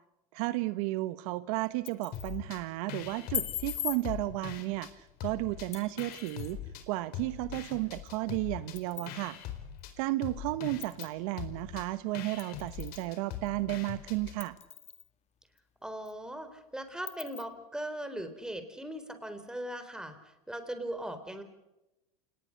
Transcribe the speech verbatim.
ถ้ารีวิวเขากล้าที่จะบอกปัญหาหรือว่าจุดที่ควรจะระวังเนี่ยก็ดูจะน่าเชื่อถือกว่าที่เขาจะชมแต่ข้อดีอย่างเดียวอะค่ะการดูข้อมูลจากหลายแหล่งนะคะช่วยให้เราตัดสินใจรอบด้านได้มากขึ้นค่ะ อ๋อแล้วถ้าเป็นบล็อกเกอร์หรือเพจที่มีสปอนเซอร์อะค่ะเราจะดูออกยัง